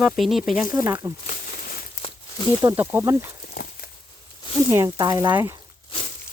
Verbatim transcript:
ว่าปีนี้ไปยังคือหนักนี่ต้นตะคบมันมันแห้งตายหลาย